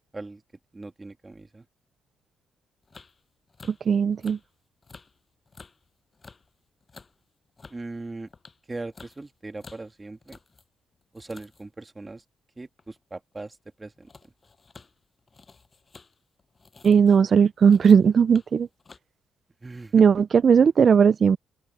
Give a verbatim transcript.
al que no tiene camisa. Ok, entiendo. Mm, quedarte soltera para siempre o salir con personas que tus papás te presenten. Eh, no salir con personas, no mentira. No, quedarme soltera para siempre.